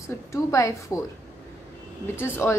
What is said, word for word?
So two by four, which is also